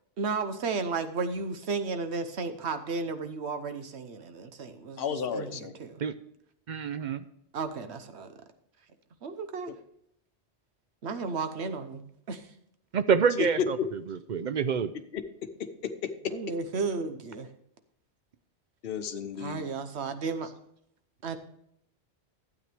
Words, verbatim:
No, I was saying like, were you singing and then Saint popped in, or were you already singing and then Saint was? I was already singing too. Mm-hmm. Okay, that's what I was like. Oh, okay. Not him walking in on me. I'm gonna bring your ass over here real quick. Let me hug you. Let me hug you. Yes, indeed. All right, y'all. So I did my, I,